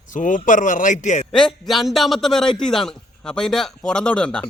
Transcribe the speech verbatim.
Super variety ആയി. ഏ രണ്ടാമത്തെ വെറൈറ്റി ഇതാണ്. അപ്പൊ ഇതിന്റെ പുറന്തോട് കണ്ട